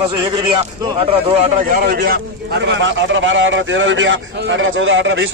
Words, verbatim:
एक रुपया, अठारह दो, अठारह ग्यारह रुपया, अठारह बारह, अठारह तेरह रुपया, अठारह चौदह, अठारह बीस